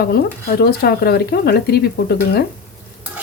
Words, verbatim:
ஆகணும். அது ரோஸ்ட் ஆகுற வரைக்கும் நல்லா திருப்பி போட்டுக்குங்க.